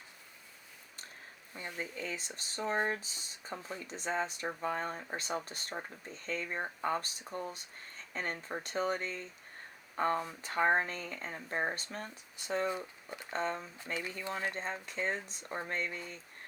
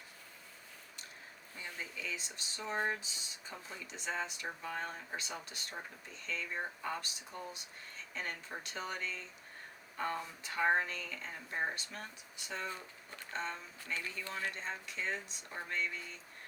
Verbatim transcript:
We have the Ace of Swords, complete disaster, violent or self-destructive behavior, obstacles, and infertility, um, tyranny, and embarrassment. So um, maybe he wanted to have kids, or maybe